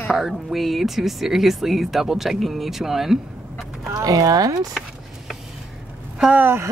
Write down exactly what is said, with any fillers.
card way too seriously. He's double checking each one. And uh,